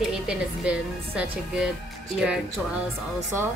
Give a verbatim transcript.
Eighteen has been such a good year to us also.